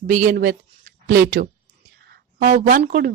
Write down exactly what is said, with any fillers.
begin with Plato. Uh, one could